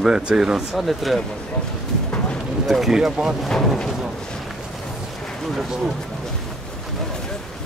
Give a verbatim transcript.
Бе, цей раз. А не треба. Не треба, бо я багато сказав. Дуже багато.